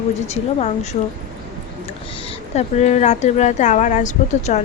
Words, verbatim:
ভুজি ছিল মাংস। তারপরে রাতের বেলাতে আবার আসবো, তো চল।